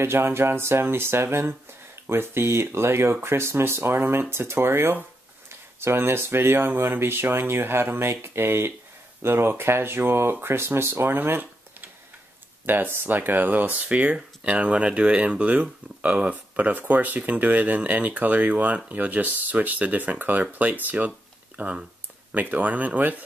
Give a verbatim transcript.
John John seventy-seven with the Lego Christmas ornament tutorial. So in this video I'm going to be showing you how to make a little casual Christmas ornament that's like a little sphere, and I'm going to do it in blue, oh, but of course you can do it in any color you want. You'll just switch the different color plates you'll um, make the ornament with.